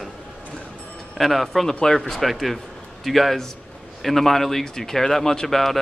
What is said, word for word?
And uh, from the player perspective, do you guys in the minor leagues, do you care that much about